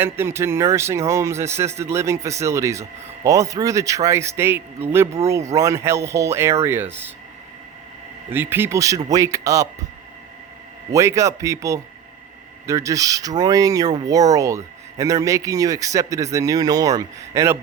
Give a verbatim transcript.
sent them to nursing homes, assisted living facilities, all through the tri-state liberal-run hellhole areas. The people should wake up. Wake up, people. They're destroying your world, and they're making you accept it as the new norm. And a